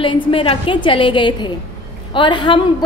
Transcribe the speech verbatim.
ambulance में रख के चले गए थे और हम